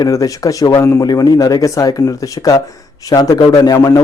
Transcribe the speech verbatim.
ನಿರ್ದೇಶಕ ಶಿವಾನಂದ ಮುಲಿವನಿ, ನರೇಗಾ ಸಹಾಯಕ ನಿರ್ದೇಶಕ ಶಾಂತಗೌಡ ನ್ಯಾಮಣ್ಣ